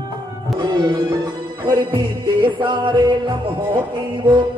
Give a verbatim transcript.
और बीते सारे लम्हों की वो